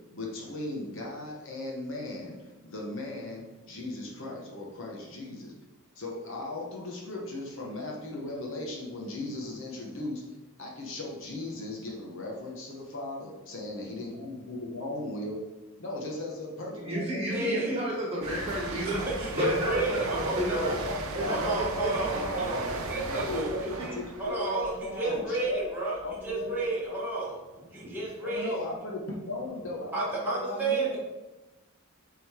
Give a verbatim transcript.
between God and man, the man Jesus Christ, or Christ Jesus. So all through the scriptures, from Matthew to Revelation, when Jesus is introduced, I can show Jesus giving reference to the Father, saying that he didn't move his own will. No, just as a perfect. You see, you see, you see how it says the man Christ Jesus? Hold on, hold on, hold on. Hold on, you just read, bro. You just read. Hold on. You just read. No, I'm going to keep going, though. I understand.